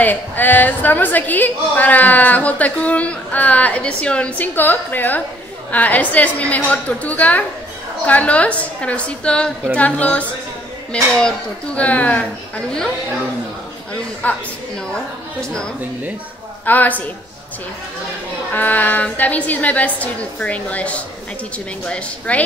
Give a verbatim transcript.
Eh, estamos aquí para Holtacum uh, edición cinco, creo. Uh, este es mi mejor tortuga. Carlos, Carlosito, y Carlos, mejor tortuga. ¿Alumno? Alumno. Alumno. Ah, no, pues no. ¿De inglés? Ah, sí, sí. Um, that means he's my best student for English. I teach him English, right?